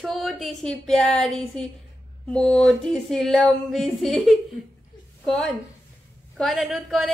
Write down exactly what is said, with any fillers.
छोटी सी प्यारी सी मोटी सी लंबी सी कौन कौन अनुज कौन है?